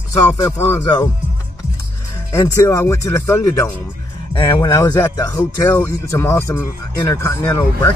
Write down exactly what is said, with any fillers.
South Alfonso until I went to the Thunderdome. And when I was at the hotel eating some awesome intercontinental breakfast,